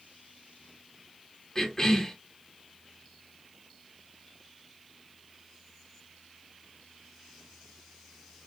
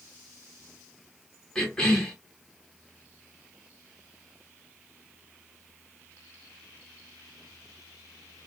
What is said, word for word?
(no speech)